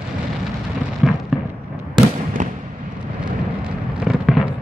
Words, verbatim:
(no speech)